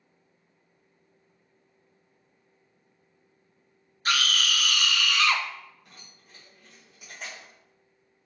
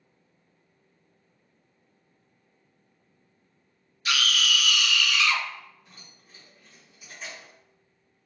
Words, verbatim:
(no speech)